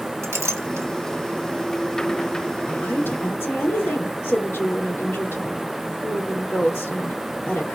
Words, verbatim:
I didn't see anything, said the jeweler, interrupting. Ruben Goldstein at a